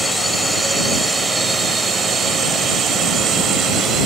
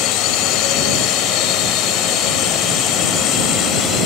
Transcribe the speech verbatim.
(no speech)